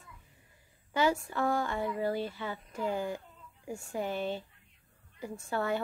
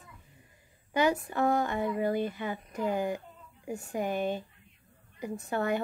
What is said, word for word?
That's all I really have to say, and so I hope